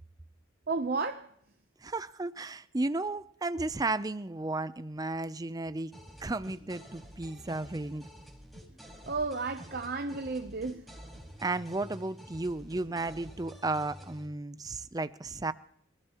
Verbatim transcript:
Oh, what? You know, I'm just having one imaginary committed to pizza ring. Oh, I can't believe this. And what about you? You married to a um s- like a sa-